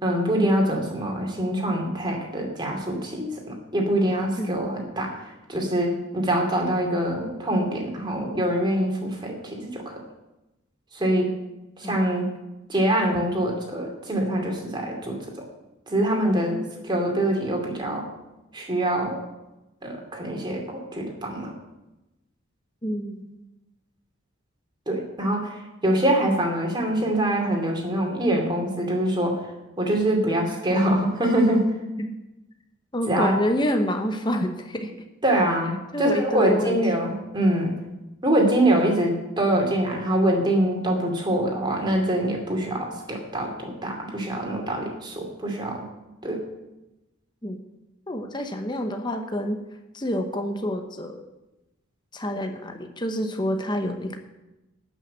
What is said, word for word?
嗯，不一定要走什么新创 tech 的加速器什么，也不一定要 skill 很大，就是你只要找到一个痛点，然后有人愿意付费，其实就可以。所以像结案工作者基本上就是在做这种，只是他们的 scalability 又比较需要呃可能一些工具的帮忙。嗯，对，然后有些还反而像现在很流行那种艺人公司，就是说我就是不要 scale， 哦，只要感觉也很麻烦欸，对啊，就就是如果金流，嗯，如果金流一直都有进来，然后稳定都不错的话，那真的也不需要 scale 到多大，不需要弄到连锁，不需要，对，嗯，那我在想那样的话，跟自由工作者差在哪里？就是除了他有那个